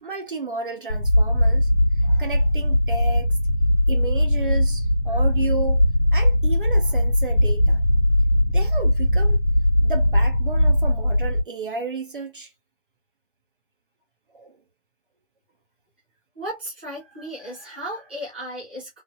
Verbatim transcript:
multimodal transformers connecting text, images, audio, and even a sensor data. They have become the backbone of a modern A I research. What strikes me is how A I is